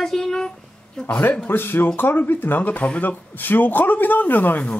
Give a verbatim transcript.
味のあれこれ塩カルビってなんか食べた塩カルビなんじゃないの？